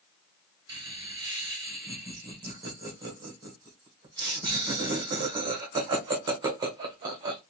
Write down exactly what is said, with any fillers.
(no speech)